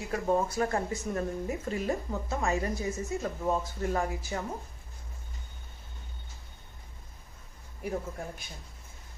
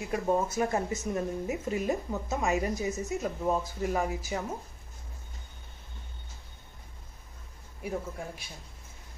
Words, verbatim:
ఇక్కడ బాక్స్ లా కనిపిస్తుంది కదండి ఫ్రిల్ మొత్తం ఐరన్ చేసేసి ఇట్లా బాక్స్ ఫ్రిల్ లాగా ఇచ్చాము. ఇది ఒక కలెక్షన్.